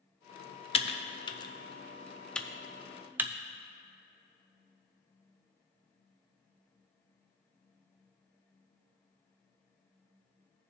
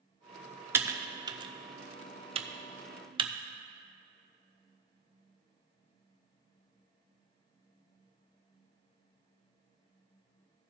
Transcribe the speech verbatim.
(no speech)